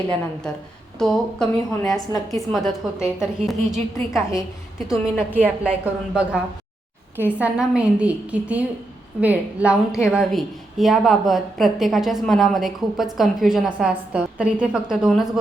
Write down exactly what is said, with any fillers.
केल्यानंतर तो कमी होण्यास नक्कीच मदत होते। तर ही ही जी ट्रिक आहे ती तुम्ही नक्की ॲप्लाय करून बघा। केसांना मेहंदी किती वेळ लावून ठेवावी याबाबत प्रत्येकाच्याच मनामध्ये खूपच कन्फ्युजन असं असतं। तर इथे फक्त दोनच